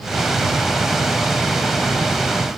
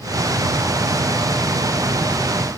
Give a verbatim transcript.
(no speech)